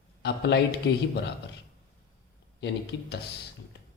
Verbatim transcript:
Applied के ही बराबर, यानी कि दस न्यूटन।